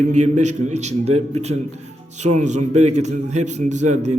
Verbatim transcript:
yirmi yirmi beş gün içinde bütün sorununuzun, bereketinizin hepsinin düzeldiğini